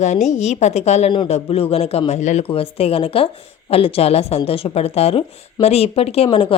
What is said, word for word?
కానీ ఈ పథకాలను డబ్బులు గనక మహిళలకు వస్తే గనక వాళ్ళు చాలా సంతోషపడతారు. మరి ఇప్పటికే మనకు